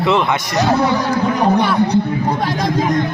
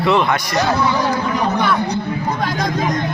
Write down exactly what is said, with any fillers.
খুব হাসি।